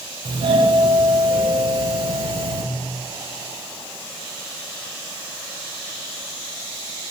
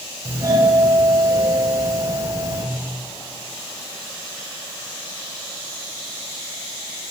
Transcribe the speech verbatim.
(no speech)